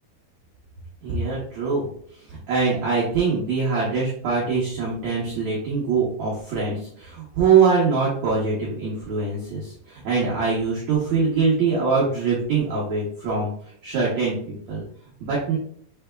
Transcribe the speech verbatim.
Yeah, true. And I think the hardest part is sometimes letting go of friends who are not positive influences. And I used to feel guilty about drifting away from certain people. But